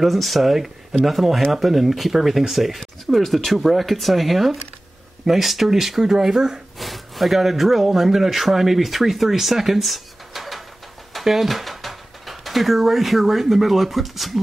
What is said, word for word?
doesn't sag, and nothing will happen, and keep everything safe. So there's the two brackets I have. Nice sturdy screwdriver. I got a drill, and I'm going to try maybe three thirty seconds. And figure right here, right in the middle, I put some